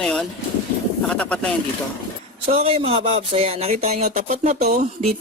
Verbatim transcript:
Ngayon, nakatapat na yan dito. So okay mga babs, ayan, nakita nyo tapat na to, dito